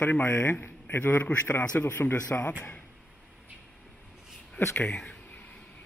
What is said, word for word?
tady mají, je to z roku čtrnáct set osmdesát, hezký.